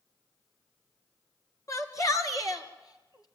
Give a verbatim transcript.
We'll kill you!